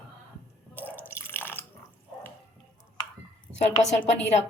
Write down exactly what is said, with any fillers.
ಸ್ವಲ್ಪ ಸ್ವಲ್ಪ ನೀರು ಹಾಕಿ